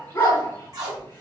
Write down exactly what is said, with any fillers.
(no speech)